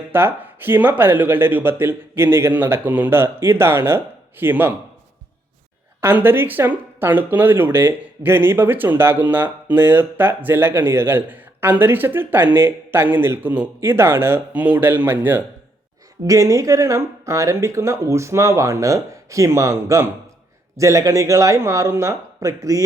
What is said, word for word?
ഹിമപരലുകളുടെ രൂപത്തിൽ ഘനീകരണം നടക്കുന്നുണ്ട്. ഇതാണ് ഹിമം. അന്തരീക്ഷം തണുക്കുന്നതിലൂടെ ഘനീഭവിച്ചുണ്ടാകുന്ന നേർത്ത ജലകണികകൾ അന്തരീക്ഷത്തിൽ തന്നെ തങ്ങി നിൽക്കുന്നു. ഇതാണ് മൂടൽമഞ്ഞ്. ഘനീകരണം ആരംഭിക്കുന്ന ഊഷ്മാവാണ് ഹിമാങ്കം. ജലകണികളായി മാറുന്ന പ്രക്രിയ